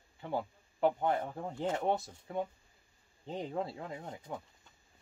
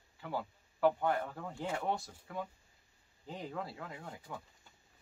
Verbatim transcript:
Come on. Bump higher. Oh, come on. Yeah, awesome. Come on. Yeah, you're on it, you're on it, you're on it. Come on.